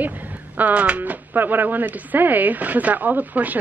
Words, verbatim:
Um, but what I wanted to say was that all the portions